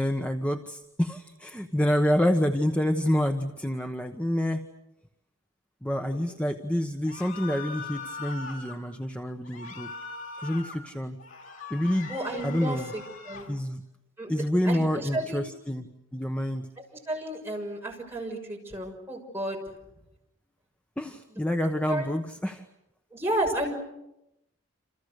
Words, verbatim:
And I got then I realized that the internet is more addicting and I'm like, nah. But I used like this this something that I really hate when you use your imagination when reading a book, especially fiction. It really Oh, I I don't love know fiction. is Mm, is way more Especially interesting in your mind. especially um African literature. Oh God, the You like African story. books? Yes, I